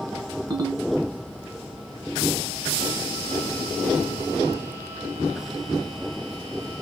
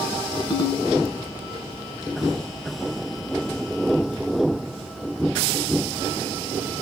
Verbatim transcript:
(no speech)